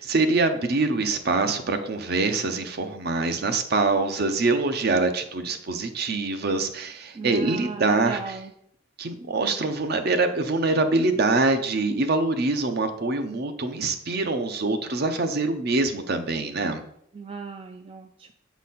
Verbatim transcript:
Seria abrir o espaço para conversas informais nas pausas e elogiar atitudes positivas, eh, Ah, lidar legal. que mostram vulnebera vulnerabilidade e valorizam o apoio mútuo, inspiram os outros a fazer o mesmo também, né. Ai, ótimo.